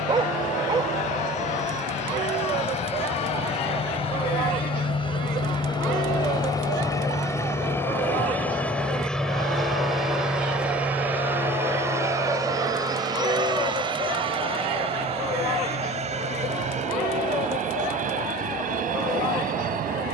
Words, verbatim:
(no speech)